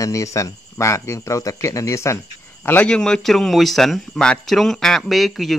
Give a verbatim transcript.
nia sân bà dương trâu ta kiện nia sân à lấy dương mới trung mùi sân bà trung a b cứ